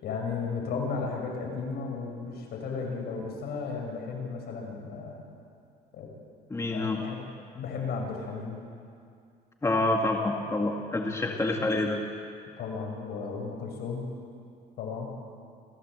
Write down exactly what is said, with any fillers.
يعني متربي على حاجات قديمة ومش بتابع جديد أوي، بس أنا يعني بحب مثلا مين؟ اه. بحب بحب عبد الحليم. اه طبعا طبعا، محدش يختلف عليه ده. طبعا، وأم كلثوم طبعا.